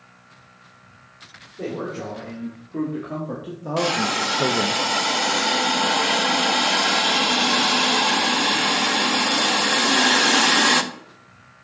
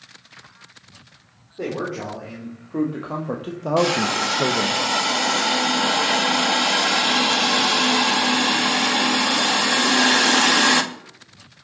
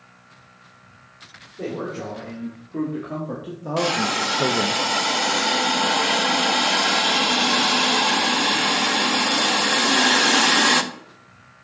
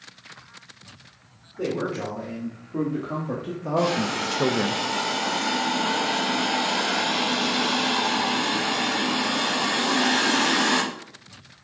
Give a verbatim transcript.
They were joined, proved to comfort to thousands of children.